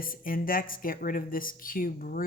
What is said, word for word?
this index, get rid of this cube root.